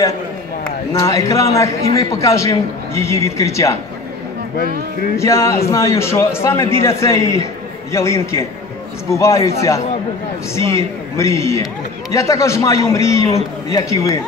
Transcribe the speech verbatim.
На екранах і ми покажемо її відкриття. Я знаю, що саме біля цієї ялинки збуваються всі мрії. Я також маю мрію, як і ви.